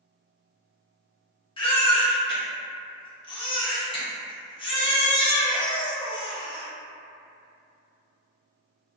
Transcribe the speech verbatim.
(no speech)